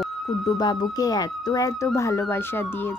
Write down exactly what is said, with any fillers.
কুড্ডু বাবুকে এত এত ভালোবাসা দিয়ে